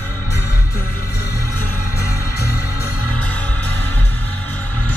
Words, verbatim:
(no speech)